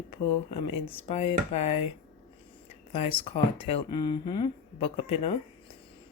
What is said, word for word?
People, I'm inspired by Vybz Kartel. Mm-hmm. Buck up, you know.